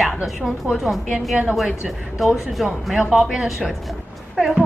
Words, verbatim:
俩的胸托这种边边的位置都是这种没有包边的设计的，背后